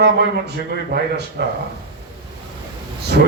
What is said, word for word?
ময়মনসিংহ ভাইরাসটা